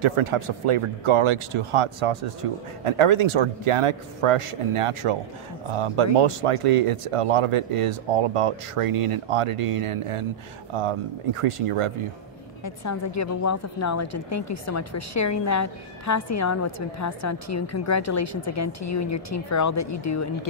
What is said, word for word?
different types of flavored garlics to hot sauces to, and everything's organic, fresh, and natural. Uh, but most likely, it's a lot of it is all about training and auditing and, and um, increasing your revenue. It sounds like you have a wealth of knowledge, and thank you so much for sharing that, passing on what's been passed on to you, and congratulations again to you and your team for all that you do and give.